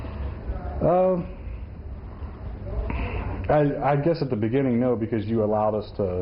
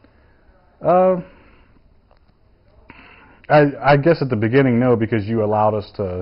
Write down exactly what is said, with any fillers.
Uh, I, I guess at the beginning, no, because you allowed us to